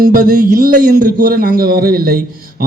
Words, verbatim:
என்பது இல்லை என்று கூற நாங்கள் வரவில்லை.